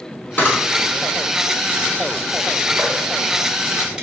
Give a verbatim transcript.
(no speech)